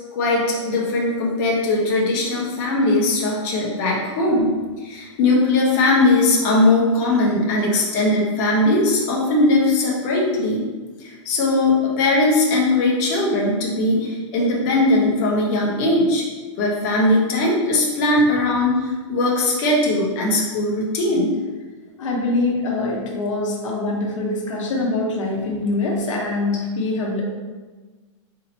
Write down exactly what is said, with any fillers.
quite different compared to traditional families structured back home. Nuclear families are more common, and extended families often live separately. So, parents encourage children to be independent from a young age, where family time is planned around work schedule and school routine. I believe uh, it was a wonderful discussion about life in U S, and we have